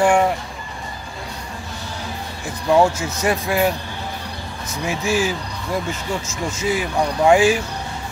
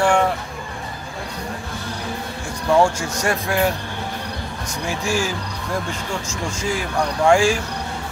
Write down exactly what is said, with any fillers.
אצבעות של ספר, צמידים, זה בשנות שלושים ארבעים